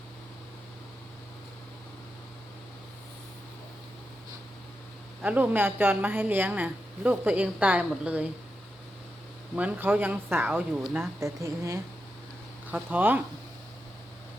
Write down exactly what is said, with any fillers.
เอาลูกแมวจรมาให้เลี้ยงน่ะลูกตัวเองตายหมดเลยเหมือนเขายังสาวอยู่นะแต่ทีนี้เขาท้อง